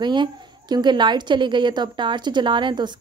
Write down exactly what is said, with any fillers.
गई हैं क्योंकि लाइट चली गई है, तो अब टार्च जला रहे हैं तो